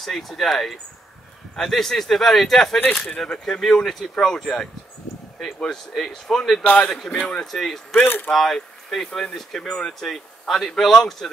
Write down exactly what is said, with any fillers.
see today, and this is the very definition of a community project. It was it's funded by the community, it's built by people in this community, and it belongs to the